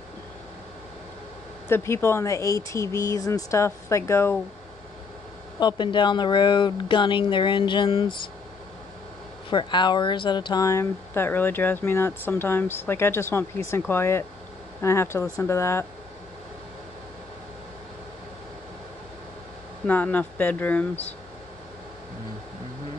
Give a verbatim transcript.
the people on the A T Vs and stuff that go up and down the road gunning their engines for hours at a time. That really drives me nuts sometimes. Like, I just want peace and quiet, and I have to listen to that. Not enough bedrooms. Mm-hmm.